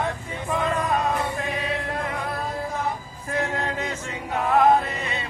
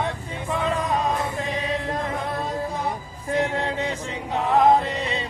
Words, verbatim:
बड़ा तेल सिरड़ सिंगारे